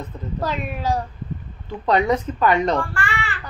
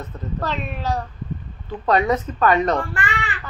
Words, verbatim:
पडलं. तू पडलंस की पाडलं?